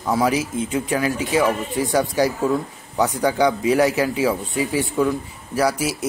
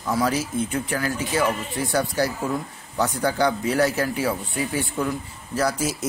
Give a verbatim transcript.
আমার এই ইউটিউব চ্যানেলটিকে অবশ্যই সাবস্ক্রাইব করুন, পাশে থাকা বেল আইকনটি অবশ্যই প্রেস করুন যাতে